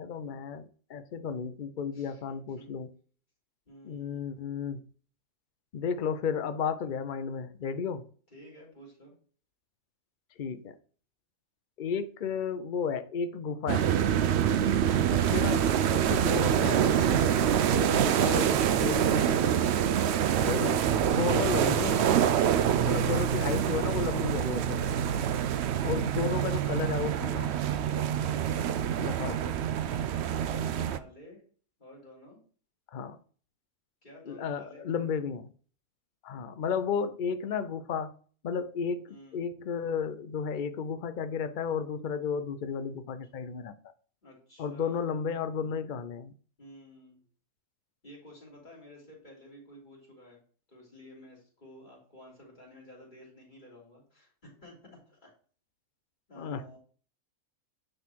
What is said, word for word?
तो मैं ऐसे तो नहीं कि कोई भी आसान पूछ लूं। हम्म। हम्म, देख लो फिर, अब आ तो गया माइंड में। रेडी हो? ठीक है, पूछ लो। ठीक है। एक वो है, एक गुफा है, उसमें ना दोनों लड़की हैं, मतलब दोनों की हाइट जो है ना वो लंबी है बहुत है, और दोनों का जो कलर है वो काला है। बताओ। काले और दोनों हाँ। क्या दोनों काले भी हैं? लंबे भी हैं। हाँ मतलब वो एक ना गुफा, मतलब एक हम्म। एक जो है एक गुफा के आगे रहता है, और दूसरा जो दूसरी वाली गुफा के साइड में रहता है, और अच्छा। दोनों लंबे हैं और दोनों ही काले हैं। हम्म। ये क्वेश्चन पता है मेरे से पहले भी कोई पूछ चुका है, तो इसलिए मैं इसको आपको आंसर बताने में ज़्यादा देर नहीं लगाऊंगा। हाँ।